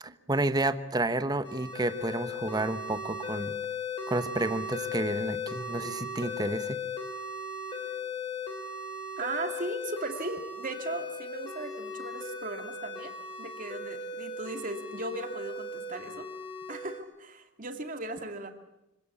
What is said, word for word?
Buena idea traerlo y que pudiéramos jugar un poco con, con las preguntas que vienen aquí. No sé si te interese. Ah, sí, súper sí. De hecho, sí me gusta de que mucho ver esos programas también. De que donde, y tú dices, yo hubiera podido contestar eso. Yo sí me hubiera sabido la